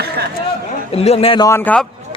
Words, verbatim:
เป็นเรื่องแน่นอนครับ